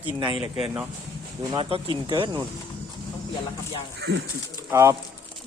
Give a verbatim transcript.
กินในเหลือเกินเนาะดูน้อยก็กินเกินนุ่นต้องเปลี่ยนแล้วครับยังครับ